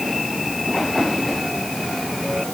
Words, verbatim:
(no speech)